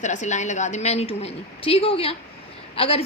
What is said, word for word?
तरह से लाइन लगा दें मैनी टू मैनी, ठीक हो गया। अगर